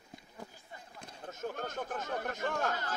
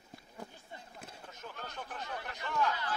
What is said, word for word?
Хорошо, хорошо, хорошо, хорошо.